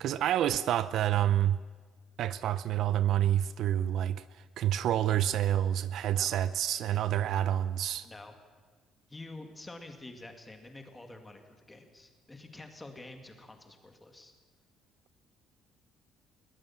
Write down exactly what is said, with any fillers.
Because I always thought that um, Xbox made all their money through like controller sales and No, headsets and other add-ons. no. You Sony's the exact same. They make all their money from the games. If you can't sell games, your console's worthless.